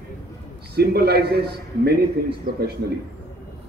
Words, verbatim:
symbolizes many things professionally.